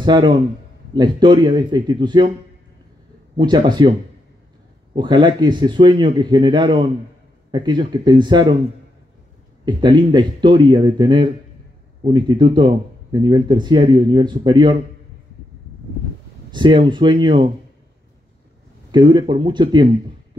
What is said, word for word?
pasaron la historia de esta institución, mucha pasión. Ojalá que ese sueño que generaron aquellos que pensaron esta linda historia de tener un instituto de nivel terciario, de nivel superior, sea un sueño que dure por mucho tiempo.